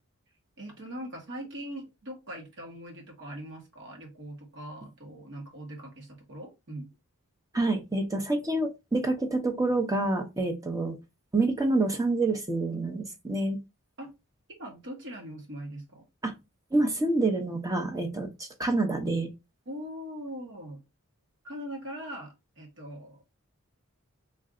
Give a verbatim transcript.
えっと、なんか最近どっか行った思い出とかありますか？旅行とか、あとなんかお出かけしたところ。うん。はい。えっと、最近出かけたところが、えっと、アメリカのロサンゼルスなんですね。あ、今どちらにお住まいですか？あ、今住んでるのが、えっと、ちょっとカナダで、おー、カナダから、えっと、